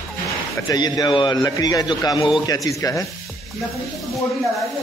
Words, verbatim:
अच्छा, ये लकड़ी का जो काम है वो क्या चीज़ का है? लकड़ी तो बोर्ड ही लगा है।